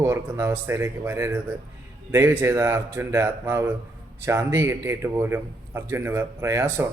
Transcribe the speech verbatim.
ഓർക്കുന്ന അവസ്ഥയിലേക്ക് വരരുത്. ദയവ് ചെയ്ത അർജുൻ്റെ ആത്മാവ് ശാന്തി കിട്ടിയിട്ട് പോലും അർജുന് പ്രയാസം